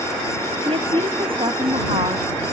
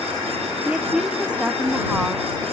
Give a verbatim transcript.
Your feet were stuck in the house.